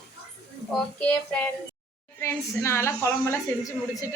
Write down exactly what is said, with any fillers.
okay friends friends நான் எல்லாம் குழம்பெல்லாம் செஞ்சு முடிச்சுட்டு